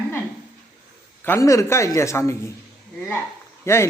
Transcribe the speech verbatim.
கண்ணு இருக்கா இல்லையா சாமிக்கு? இல்லை. ஏன்